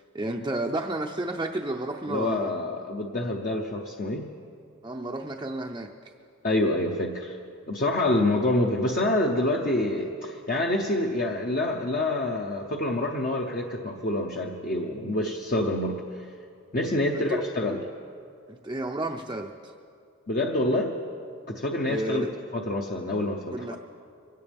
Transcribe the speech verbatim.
يعني انت ده احنا نفسنا فاكر لما رحنا. اللي هو ابو الدهب ده، مش عارف اسمه ايه. اما رحنا كلنا هناك. ايوه ايوه فاكر. بصراحه الموضوع مبهر، بس انا دلوقتي يعني أنا نفسي يعني لا لا فاكر لما رحنا ان هو الحاجات كانت مقفوله ومش عارف ايه ومش تستخدم برضه. نفسي ان هي ترجع انتوا تشتغل. انت ايه عمرها ما اشتغلت. بجد والله كنت فاكر ان هي اشتغلت إيه، في فتره مثلا اول ما اتفتح. كنا